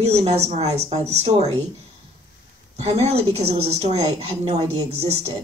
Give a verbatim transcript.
really mesmerized by the story, primarily because it was a story I had no idea existed.